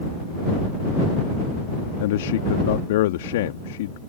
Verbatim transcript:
And as she could not bear the shame, she